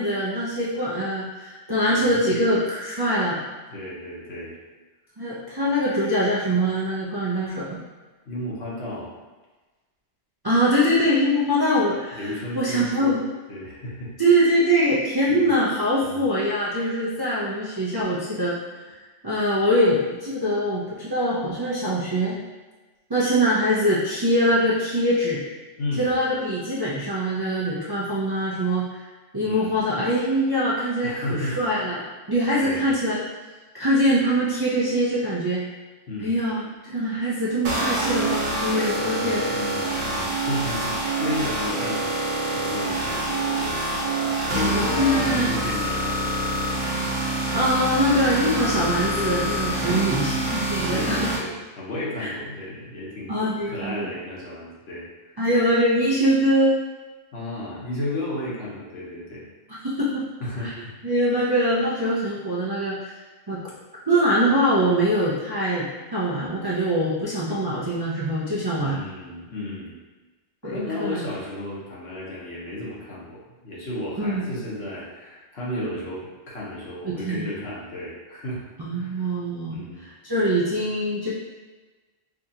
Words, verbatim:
的那些冠呃，打篮球的几个可帅了。他他那个主角叫什么？那个灌篮高手。啊，对对对，樱木花道，我我小时候对对对，天呐，好火呀！就是在我们学校，我记得，呃，我有记得，我不知道，好像是小学，那些男孩子贴那个贴纸，贴到那个笔记本上，那个流川枫啊，什么樱木花道，哎呀，看起来可帅了。女孩子看起来，看见他们贴这些，就感觉，哎呀，这个男孩子这么帅气的吗？因为发现。嗯，呃，那个樱桃小丸子这种女性演的。啊，你也看过。还有那个一休哥。还有那个那时候很火的那个，呃，柯柯南的话我没有太看完，我感觉我不想动脑筋那时候就想玩。对，柯南。嗯。会看。哦，就是已经就